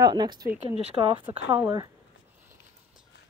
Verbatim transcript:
out next week and just go off the collar.